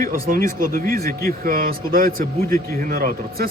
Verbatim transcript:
Основні складові, з яких складається будь-який генератор. Це